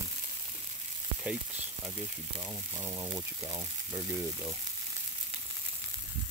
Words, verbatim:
cakes, I guess you'd call them. I don't know what you call them. They're good though.